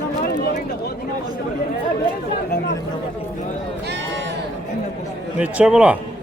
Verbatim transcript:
Neçe bula?